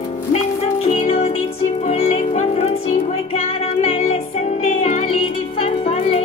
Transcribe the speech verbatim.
Mezzo chilo di cipolle, quattro cinque caramelle, sette ali di farfalle.